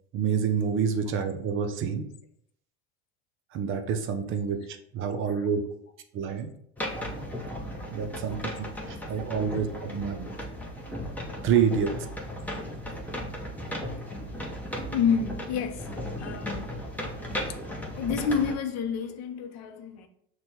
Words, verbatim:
amazing movies which I've ever seen, and that is something which I've always liked. That's something which I always admire. Three Idiots. Mm, yes. Um, this movie was released in two thousand nine.